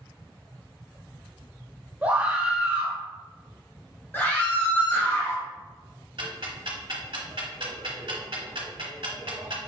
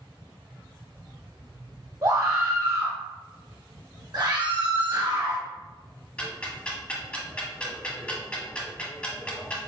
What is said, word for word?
(no speech)